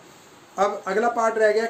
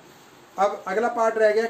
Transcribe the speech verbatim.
अब अगला पार्ट रह गया